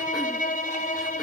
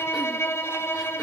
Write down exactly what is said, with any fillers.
(no speech)